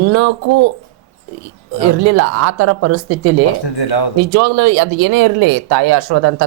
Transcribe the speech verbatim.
ಇನ್ನೋಕ್ಕೂ ಇರಲಿಲ್ಲ ಆ ಥರ ಪರಿಸ್ಥಿತಿಲಿ ನಿಜವಾಗ್ಲೂ ಅದು ಏನೇ ಇರಲಿ ತಾಯಿ ಆಶೀರ್ವಾದ ಅಂತ